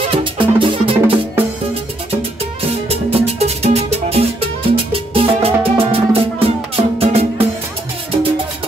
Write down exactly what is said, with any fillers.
(no speech)